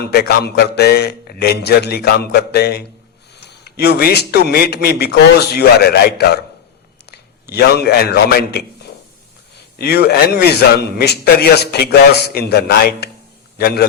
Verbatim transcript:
पे काम करते हैं, डेंजरली काम करते हैं. You wish to meet me because you R a writer, young and romantic. You envision mysterious figures in the night, generally